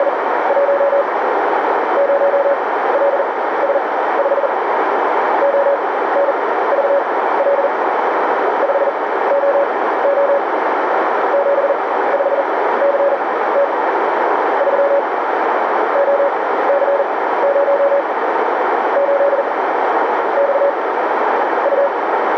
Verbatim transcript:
(no speech)